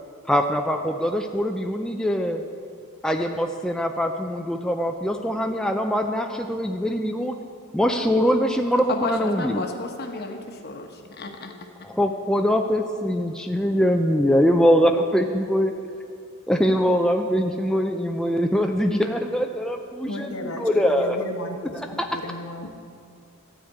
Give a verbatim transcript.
هفت نفر خب داداش برو بیرون دیگه. اگه ما سه نفر تو اون دوتا مافیاست تو همین الان باید نقش تو بگی بری بیرون، ما شورول بشیم ما رو بکنن اون بیرون. خب خدا فسین چی میگم میگه اگه واقعا فکر میکنی اگه واقعا فکر میکنی این مدلی بازی کردن دارم پوشت میکنم